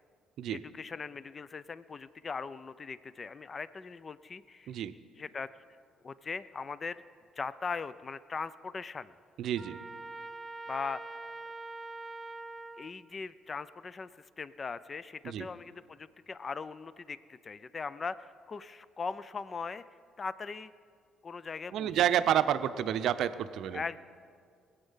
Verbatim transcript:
Education and medical সায়েন্সে আমি প্রযুক্তিকে আরও উন্নতি দেখতে চাই। আমি আরেকটা জিনিস বলছি, জি, সেটা হচ্ছে আমাদের যাতায়াত মানে ট্রান্সপোর্টেশন, জি জি বা এই যে ট্রান্সপোর্টেশন সিস্টেমটা আছে সেটাতেও আমি কিন্তু প্রযুক্তিকে আরও উন্নতি দেখতে চাই, যাতে আমরা খুব কম সময়ে তাড়াতাড়ি কোনো জায়গায় মানে জায়গায় পারাপার করতে পারি, যাতায়াত করতে পারি।